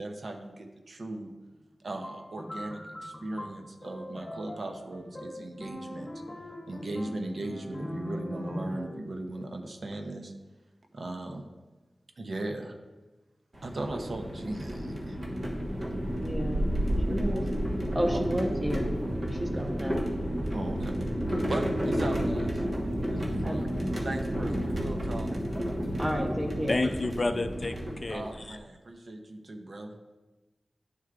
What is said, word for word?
That's how you get the true uh, organic experience of my Clubhouse rooms, is engagement. Engagement, engagement, if you really want to learn, if you really want to understand this. Um, yeah. I thought I saw Gina. Yeah, she was. Oh, she was here. She's gone now. Oh, okay. But peace out, guys. Okay. Thanks for the talk. All right, take care. Thank you, brother. Take care. Uh, appreciate you too, brother.